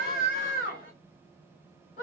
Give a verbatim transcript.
(no speech)